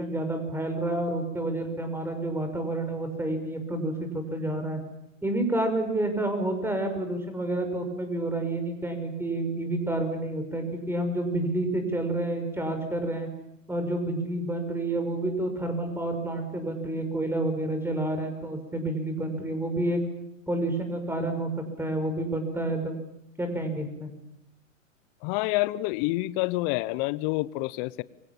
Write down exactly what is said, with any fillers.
ज़्यादा फैल रहा है और उसके वजह से हमारा जो वातावरण है वो सही नहीं है, प्रदूषित होते जा रहा है। ईवी कार में भी ऐसा होता है प्रदूषण वगैरह, तो उसमें भी हो रहा है, ये नहीं कहेंगे कि ईवी कार में नहीं होता है, क्योंकि हम जो बिजली से चल रहे हैं, चार्ज कर रहे हैं, और जो बिजली बन रही है वो भी तो थर्मल पावर प्लांट से बन रही है, कोयला वगैरह जला रहे हैं तो उससे बिजली बन रही है, वो भी एक पॉल्यूशन का कारण हो सकता है, वो भी बनता है, तो क्या कहेंगे इसमें। हाँ यार, मतलब ईवी का जो है ना, जो प्रोसेस है